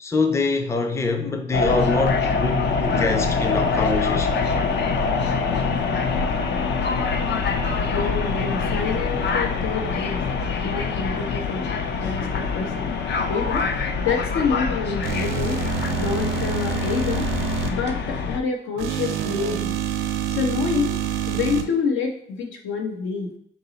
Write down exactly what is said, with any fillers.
So they are here, but they are not good guests in our conversation. That's the main point, I think, not uh, either, but or a conscious knowing. So knowing when to let which one be.